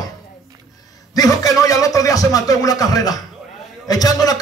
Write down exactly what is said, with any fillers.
Dijo que no y al otro día se mató en una carrera. Echando la